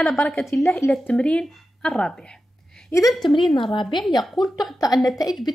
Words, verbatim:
على بركة الله إلى التمرين الرابع. إذا التمرين الرابع يقول تعطى النتائج